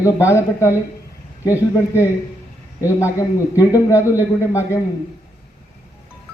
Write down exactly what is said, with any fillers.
ఏదో బాధ పెట్టాలి, కేసులు పెడితే ఏదో మాకేం కిరీటం రాదు, లేకుంటే మాకేం